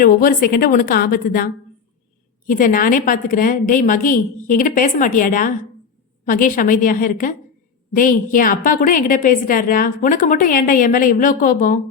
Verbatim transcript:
ஒவ்வொரு செகண்டும் உனக்கு ஆபத்து தான். இதை நானே பார்த்துக்கிறேன். டேய் மகி, என்கிட்ட பேச மாட்டியாடா? மகேஷ் அமைதியாக இருக்க, டேய் என் அப்பா கூட என்கிட்ட பேசிட்டாரா, உனக்கு மட்டும் ஏன்டா என் மேலே இவ்வளோ கோபம்?